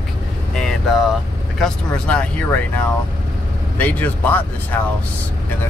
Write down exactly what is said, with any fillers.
and uh, the customer's not here right now. They just bought this house and they're